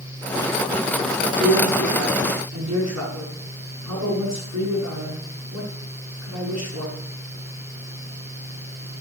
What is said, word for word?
In dear traveler, Papa once free with Anna, what could I wish for?